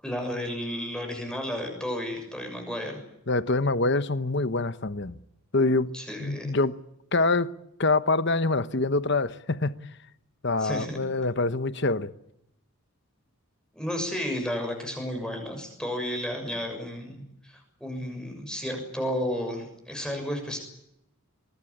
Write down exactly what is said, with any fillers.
La del original, la de Tobey, Tobey Maguire. Las de Tobey Maguire son muy buenas también. Pero yo, Sí. yo cada, cada par de años me las estoy viendo otra vez. Está- me, me parece muy chévere. No, sí, la verdad que son muy buenas. Tobey le añade un, un cierto, es algo especial